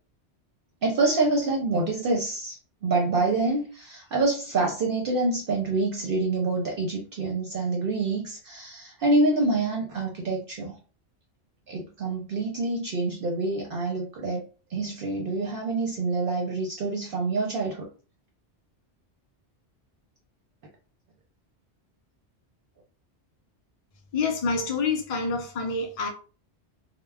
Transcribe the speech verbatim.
At first, I was like, what is this? But by then, I was fascinated and spent weeks reading about the Egyptians and the Greeks and even the Mayan architecture. It completely changed the way I looked at history. Do you have any similar library stories from your childhood? Yes, my story is kind of funny.